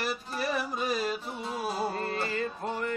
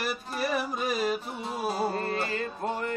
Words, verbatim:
Emretu